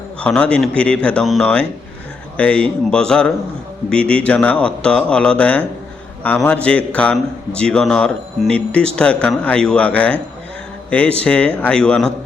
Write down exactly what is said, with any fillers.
হনদিন ফিরি ফেদং নয়। এই বজর বিধি জনা অর্থ অলদে আমার যে কান জীবনের নির্দিষ্ট একান আয়ু আগে এই সে আয়ু আনত